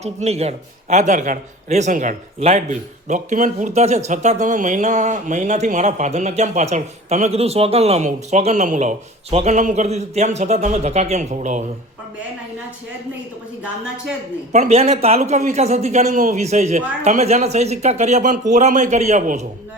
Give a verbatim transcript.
ચૂંટણી કાર્ડ, આધાર card, ration card, light bill, document પૂરતા છે, છતાં તમે મહિના મહિનાથી મારા ફાધરના કેમ પાછળ, તમે કીધું સોગંદનામું સોગંદનામું લાવો, સોગંદનામું કરી દીધું, તેમ છતાં તમે ધક્કા કેમ ખવડાવો છો? પણ બેન અહીંના છે જ નહીં તો પછી ગામના છે જ નહીં. પણ બેન એ તાલુકા વિકાસ અધિકારીનો વિષય છે, તમે જેના સહી સિક્કા કરી આપો કોરામાં કરી આપો છો.